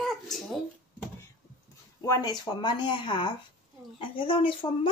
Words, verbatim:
Daddy. One is what money I have, yeah. And the other one is for money.